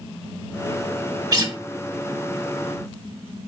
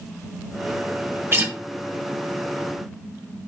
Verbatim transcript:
(no speech)